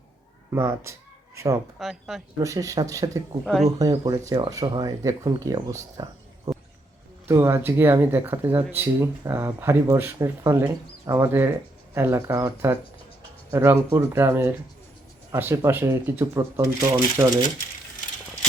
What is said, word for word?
মাছ সব মানুষের সাথে সাথে কুকুরও হয়ে পড়েছে অসহায়। দেখুন কি অবস্থা। তো আজকে আমি দেখাতে যাচ্ছি ভারী বর্ষণের ফলে আমাদের এলাকা অর্থাৎ রংপুর গ্রামের আশেপাশে কিছু প্রত্যন্ত অঞ্চলে